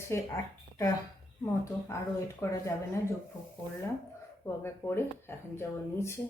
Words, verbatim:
সে আটটা মতো, আরও ওয়েট করা যাবে না, যোগ ফোগ করলাম, ওয়াকা করে এখন যাবো নিচে।